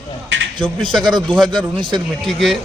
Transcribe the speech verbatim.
চব্বিশ এগারো দু হাজার উনিশের মিটিংয়ে